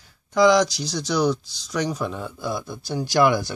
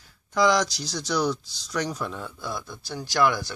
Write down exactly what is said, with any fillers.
它其实就 strengthen 了呃增加了这